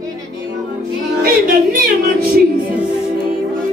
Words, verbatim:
In the name of Jesus.